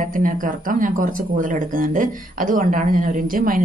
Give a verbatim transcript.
ാക്കിനൊക്കെ ഇറക്കാം. ഞാൻ കുറച്ച് കൂടുതൽ എടുക്കുന്നുണ്ട്, അതുകൊണ്ടാണ് ഞാൻ ഒരു ഇഞ്ച് മൈനസ്